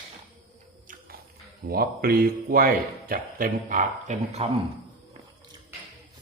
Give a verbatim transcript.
หัวปลีกล้วยจัดเต็มปากเต็มคำ